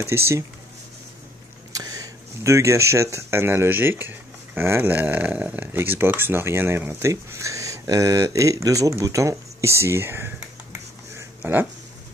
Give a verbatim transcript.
Ici, deux gâchettes analogiques, hein, la Xbox n'a rien inventé, euh, et deux autres boutons ici. Voilà.